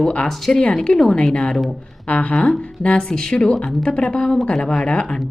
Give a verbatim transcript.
ఆశ్చర్యానికి లోనైనారు. ఆహా, నా శిష్యుడు అంత ప్రభావము కలవాడా అంటూ